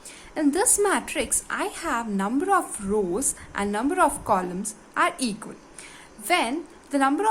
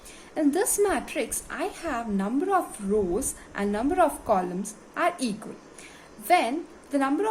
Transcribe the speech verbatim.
In this matrix, I have number of rows and number of columns are equal. When the number